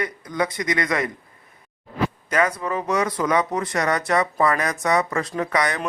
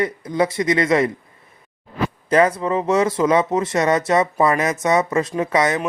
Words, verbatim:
लक्ष दिले जाईल. त्याचबरोबर सोलापूर शहराच्या पाण्याचा प्रश्न कायम